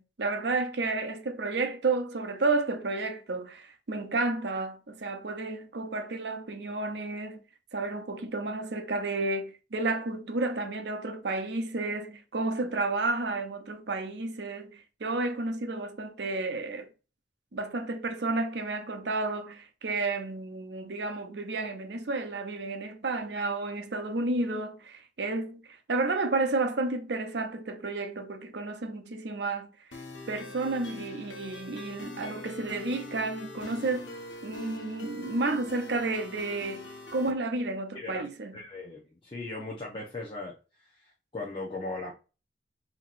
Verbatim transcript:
La verdad es que este proyecto, sobre todo este proyecto, me encanta. O sea, puedes compartir las opiniones, saber un poquito más acerca de, de la cultura también de otros países, cómo se trabaja en otros países. Yo he conocido bastante, bastantes personas que me han contado que, mm, digamos, vivían en Venezuela, viven en España o en Estados Unidos. Es, la verdad me parece bastante interesante este proyecto porque conoces muchísimas personas y, y- y a lo que se dedican, conoces mm, más acerca de, de cómo es la vida en otros Y de la países. gente de- Sí, yo muchas veces, eh, cuando como las